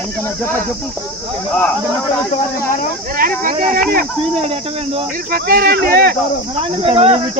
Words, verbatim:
చెప్పు